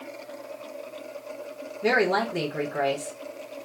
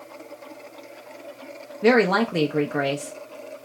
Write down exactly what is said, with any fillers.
Very likely, agreed Grace.